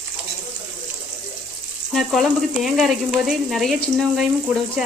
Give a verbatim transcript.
நான் குழம்புக்கு தேங்காய் அரைக்கும் போதே நிறைய சின்ன வெங்காயமும் கூட வச்சு